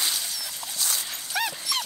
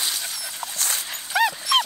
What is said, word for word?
(no speech)